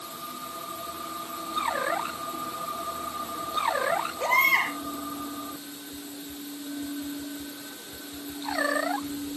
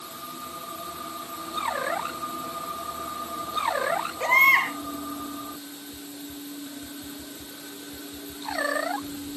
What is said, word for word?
(no speech)